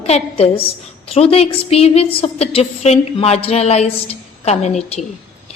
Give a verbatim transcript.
at this through the experience of the different marginalized community.